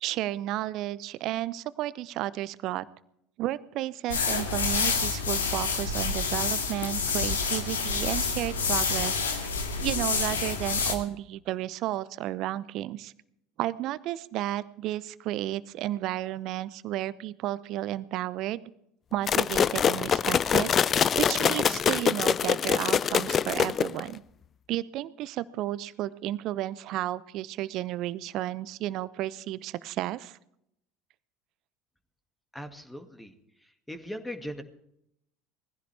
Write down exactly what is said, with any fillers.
share knowledge, and support each other's growth. Workplaces and communities will focus on development, creativity, and shared progress, you know, rather than only the results or rankings. I've noticed that this creates environments where people feel empowered, motivated, and respected, which leads to, you know, better outcomes for everyone. Do you think this approach could influence how future generations, you know, perceive success? Absolutely. If younger